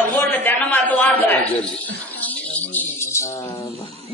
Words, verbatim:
மூட்டுல தென்னை மரத்து வாரத்துல